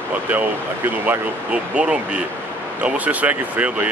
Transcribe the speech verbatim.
hotel aqui no bairro do Morumbi. Então você segue vendo aí